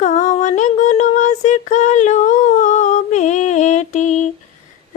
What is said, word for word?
कौन गुनवा सिखलो बेटी।